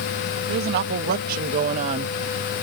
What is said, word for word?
There's an awful ruction going on.